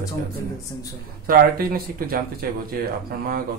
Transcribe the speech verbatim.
sir আরেকটা জিনিস একটু জানতে চাইবো যে আপনার মা